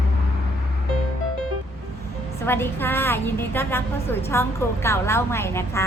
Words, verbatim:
สวัสดีค่ะยินดีต้อนรับเข้าสู่ช่องครูเก่าเล่าใหม่นะคะ